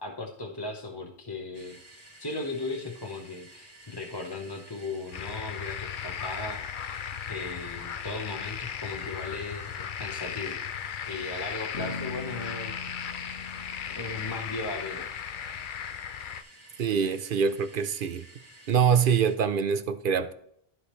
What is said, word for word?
a corto plazo, porque sí, lo que tú dices, como que recordando a tu novia, a tus papás, eh, en todo momento es como que igual es, es cansativo. Y a largo plazo, bueno, es, es más llevadero. Sí, sí, yo creo que sí. No, sí, yo también escogería